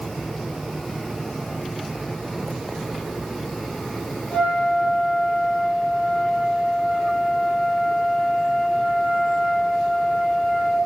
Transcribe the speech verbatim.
(no speech)